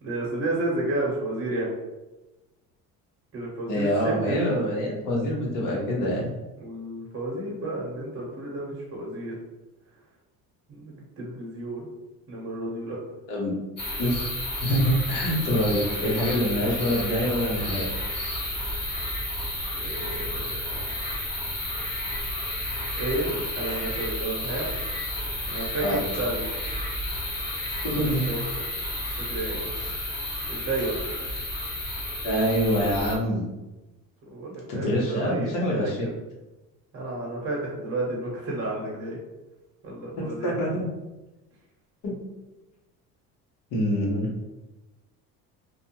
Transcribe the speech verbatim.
ده بس دي أسئلة ذكاء مش فوازير يعني. كده الفوازير هي اه السهلة. هي هي الفوازير بتبقى كده يعني. الفوازير بقى اللي انت قلتولي ده مش فوازير، التلفزيون، انما الراديو لأ. طب طب أقول لك ايه الحاجة اللي ملهاش ولا بداية ولا نهاية؟ ايه حاجة مالهاش ولا ولا نهاية؟ أنا محتاج اه. حاجة تساعدني. ال- الدايرة. ايوه يا عم. بقول لك انت فاهم، ده بتغش ها؟ انت رهيب شكلك كده غشيت. كده. انا انا فاتح دلوقتي النكت اللي عندك دي، ولا فوازير. أمم.